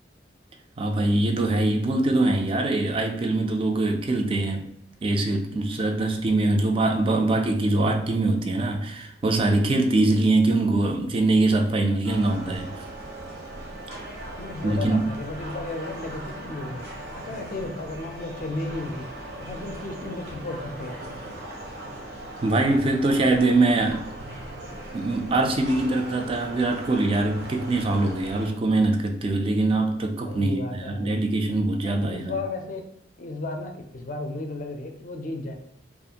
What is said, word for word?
हाँ भाई, ये तो है ही, बोलते तो हैं यार, आईपीएल में तो लोग खेलते हैं ऐसे। स- दस टीमें जो बा, बा, बाकी की जो आठ टीमें होती हैं ना, वो सारी खेलती इसलिए हैं कि उनको चेन्नई के साथ फाइनल खेलना होता है। लेकिन मतलब ऐसा तो मतलब अगर नेपोटिज्म नहीं है। अच्छा ऐसे ही बताओ, अगर मान लो चेन्नई नहीं होगी तो आप लोग किस टीम को सपोर्ट करते हैं? भाई फिर तो शायद मैं आरसीबी की तरफ जाता है। विराट कोहली यार, कितने साल हो गए यार उसको मेहनत करते हुए, लेकिन अब तक कप नहीं सही जीता बात है। यार, डेडिकेशन बहुत ज्यादा है इस यार। बार वैसे इस बार ना इस बार उम्मीद लग रही है कि वो जीत जाए।